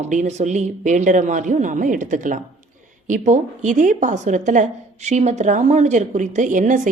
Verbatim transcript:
அப்படின்னு சொல்லி வேண்டுற மாதிரியும் நாம எடுத்துக்கலாம். இப்போ இதே பாசுரத்துல ஸ்ரீமத் ராமானுஜர் குறித்து என்ன